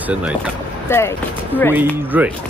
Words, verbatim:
生来打，对，辉瑞。